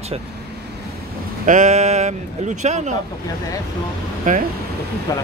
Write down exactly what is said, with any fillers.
Certo. Eh, Luciano, che adesso eh? tutta la